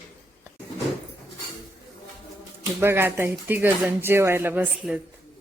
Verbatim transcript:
बघा आता हे तिघ जण जेवायला बसलेत.